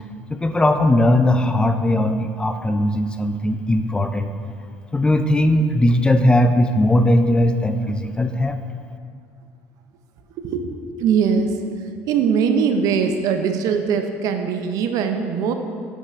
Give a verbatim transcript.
So people often learn the hard way only after losing something important. So do you think digital theft is more dangerous than physical theft? Yes, in many ways, a digital theft can be even more